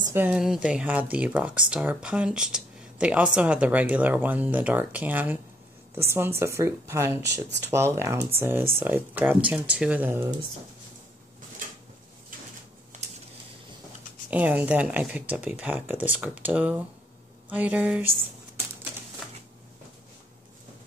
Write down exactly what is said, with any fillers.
husband. They had the Rockstar Punched. They also had the regular one, the dark can. This one's the fruit punch. It's twelve ounces, so I grabbed him two of those. And then I picked up a pack of the Scripto lighters.